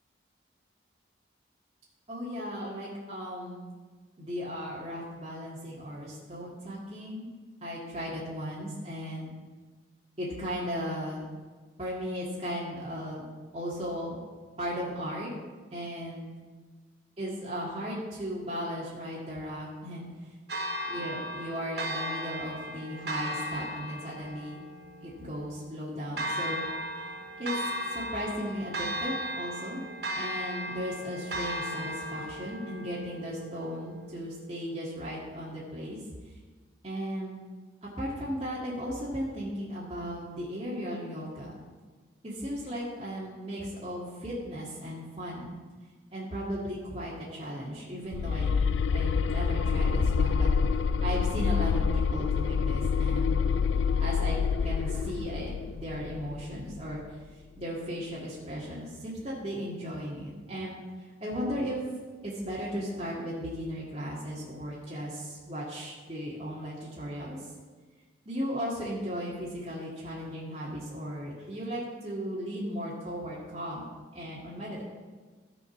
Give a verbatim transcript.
Oh yeah, like um the uh, raft balancing or stone tacking. I tried it once and it kind of, for me it's kind of also part of art, and is uh, hard to balance right the raft. you you are in the middle of the high step and then suddenly it goes low down. So it's surprisingly addictive also, and there's a strange satisfaction in getting the stone to stay just right on the place. And apart from that, I've also been thinking about the aerial yoga. It seems like a mix of fitness and fun, and probably quite a challenge, even though I, I've never tried this one. But I've seen a lot of people doing this, and as I can see uh, their emotions or their facial expressions, seems that they enjoying it. And I wonder if it's better to start with beginner classes or just watch the online tutorials. Do you also enjoy physically challenging hobbies, or do you like to lean more toward calm and unmeditate?